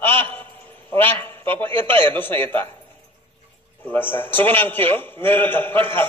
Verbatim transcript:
तपाईँ यता हेर्नुहोस् न, यता। सुभ नाम के हो? मेरो झक्कड थापा।